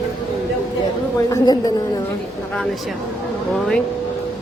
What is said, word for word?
Ang ganda na, no? Nakaano siya. Boing.